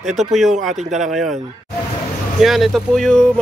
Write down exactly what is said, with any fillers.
ito po yung ating dala ngayon. Yan, ito po yung